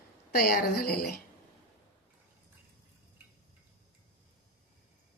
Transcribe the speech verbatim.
तयार झालेलं आहे.